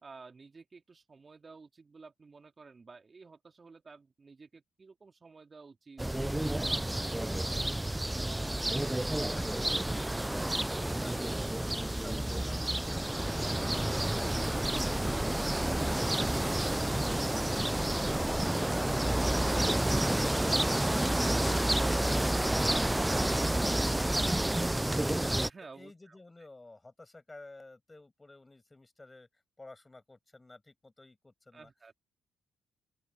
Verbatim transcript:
আ নিজেকে একটু সময় দেওয়া উচিত বলে আপনি মনে করেন? বা এই হতাশা হলে তার নিজেকে কিরকম সময় দেওয়া উচিত? হ্যাঁ, এই যে, অবশ্যই, যে উনি অবশ্যই। অ হতাশা কা তে পড়ে উনি সেমিস্টারে পড়াশোনা করছেন না, ঠিক মতো ই করছেন না। আচ্ছা।